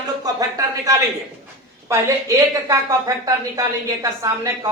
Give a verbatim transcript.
हम लोग का फैक्टर निकालेंगे। पहले एक का का फैक्टर निकालेंगे, का सामने